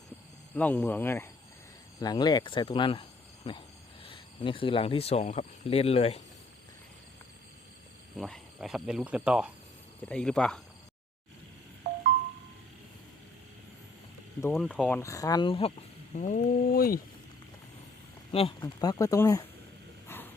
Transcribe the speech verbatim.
ร่องเหมืองไงหลังแรกใส่ตรงนั้นนี่อันนี้คือหลังที่สองครับเล่นเลยไปครับได้ลุ้นกันต่อจะได้อีกหรือเปล่าโดนถอนคันครับโอ้ยนี่ปักไว้ตรงนี้